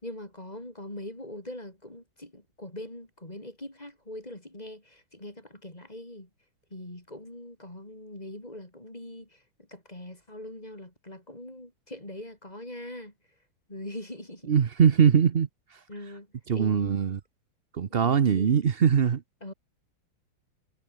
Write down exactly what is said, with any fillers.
Nhưng mà có có mấy vụ tức là cũng chị của bên của bên ekip khác thôi, tức là chị nghe chị nghe các bạn kể lại ấy, thì cũng có mấy vụ là cũng đi cặp kè sau lưng nhau, là là cũng chuyện đấy là có nha. Rồi. Ờ, Nói chung thì là cũng có nhỉ. ờ,